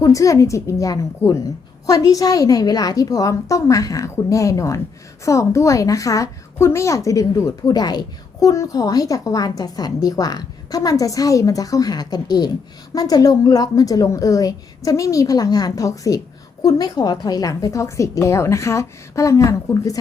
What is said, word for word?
คุณเชื่อในจิตวิญญาณของคุณคนที่ใช่ในเวลาที่พร้อมต้องมาหาคุณแน่นอนสองด้วยนะคะคุณไม่อยากจะดึงดูดผู้ใดคุณขอให้จักรวาลจัดสรรดีกว่าถ้ามันจะใช่มันจะเข้าหากันเองมันจะลงล็อกมันจะลงเอยจะไม่มีพลังงานท็อกซิกคุณไม่ขอถอยหลังไปท็อกซิกแล้วนะคะพลังงานของคุณคือ